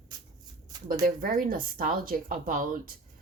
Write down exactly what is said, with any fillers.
but they're very nostalgic about